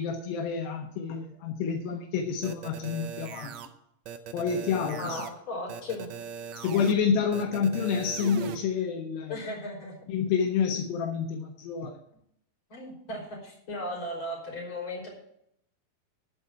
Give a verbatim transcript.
divertire anche, anche le tue amiche che sono un attimo più avanti. Poi è chiaro, ottimo. Se vuoi diventare una campionessa invece il, l'impegno è sicuramente maggiore. No, no, no, per il momento